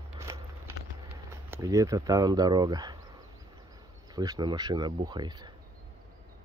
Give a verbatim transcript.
Где-то там дорога. Слышно, машина бухает.